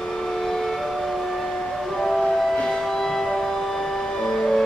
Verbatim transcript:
(no speech)